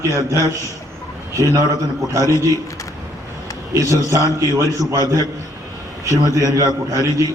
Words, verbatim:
के अध्यक्ष श्री नवरत्न कोठारी जी, इस संस्थान के वरिष्ठ उपाध्यक्ष श्रीमती अनिला कोठारी जी,